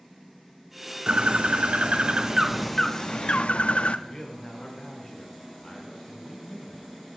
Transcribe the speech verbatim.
We'll never measure either in between.